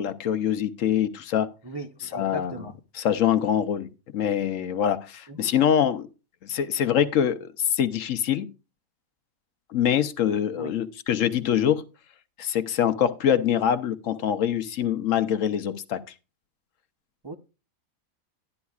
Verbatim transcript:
La curiosité et tout ça, Oui, ça exactement. ça joue un grand rôle. Mais voilà. Mais sinon, c'est c'est vrai que c'est difficile, mais ce que, Oui, heu, ce que je dis toujours, c'est que c'est encore plus admirable quand on réussit malgré les obstacles. oui.